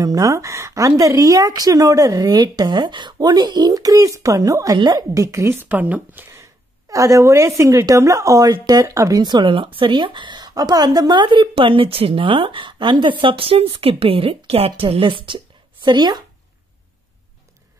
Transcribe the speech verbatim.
அந்த ரியாக்ஷனோட ரேட்டை ஒன்று இன்க்ரீஸ் பண்ணும் அல்ல டிக்ரீஸ் பண்ணும். அதை ஒரே சிங்கிள் டேர்ம்ல ஆல்டர் அப்படின்னு சொல்லலாம். சரியா? அப்ப அந்த மாதிரி பண்ணுச்சுன்னா அந்த சப்ஸ்டன்ஸ்க்கு பேரு கேட்டலிஸ்ட். சரியா?